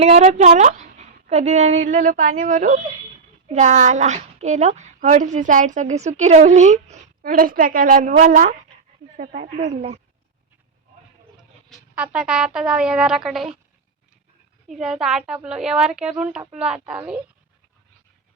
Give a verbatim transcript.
घरात झाला कधी निघलेलं पाणी भरून झाला केलं हळदची साईड सगळी सुकी रवली हळद टाकायला बोला पाईप बुडलाय. आता काय आता जाऊया घराकडे. तिचं आटपलो व्यवहार करून टाकलो आता आम्ही.